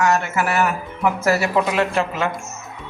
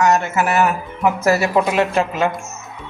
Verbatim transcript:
আর এখানে হচ্ছে যে পটলের চকলা।